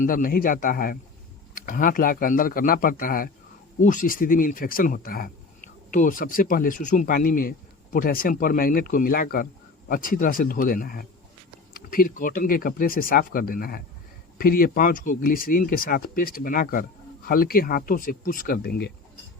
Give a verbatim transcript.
अंदर नहीं जाता है, हाथ लाकर अंदर करना पड़ता है, उस स्थिति में इन्फेक्शन होता है। तो सबसे पहले सुसुम पानी में पोटेशियम परमैंगनेट को मिलाकर अच्छी तरह से धो देना है। फिर कॉटन के कपड़े से साफ कर देना है। फिर ये पाउच को ग्लिसरीन के साथ पेस्ट बनाकर हल्के हाथों से पुश कर देंगे।